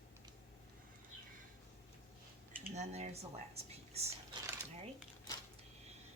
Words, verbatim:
And then there's the last piece. All right.